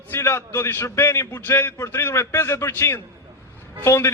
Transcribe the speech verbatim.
cilat do t'i shërbenin buxhetit për të rritur me pesëdhjetë përqind fondin